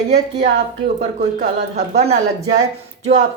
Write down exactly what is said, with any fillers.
कि आपके ऊपर कोई काला धब्बा ना लग जाए जो आप